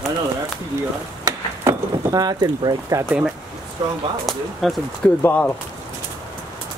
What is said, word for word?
I know that. P D R. Ah, it didn't break. God damn it. Strong bottle, dude. That's a good bottle.